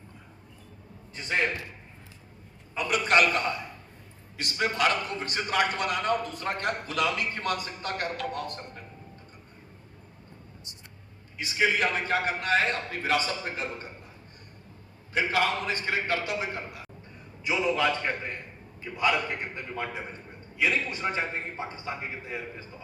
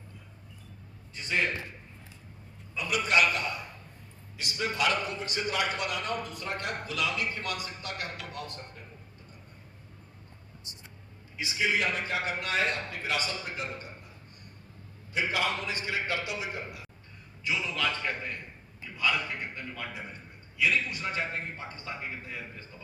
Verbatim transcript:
जिसे अमृतकाल कहा है, इसमें भारत को विकसित राष्ट्र बनाना और दूसरा क्या, गुलामी की मानसिकता के हर प्रभाव से अपने को मुक्त करना है। इसके लिए हमें क्या करना है, अपनी विरासत पे गर्व करना है। फिर कहा उन्होंने इसके लिए कर्तव्य करना है। जो लोग आज कहते हैं कि भारत के कितने विमान डैमेज हुए, ये नहीं पूछना चाहते कि पाकिस्तान के कितने एयरबेस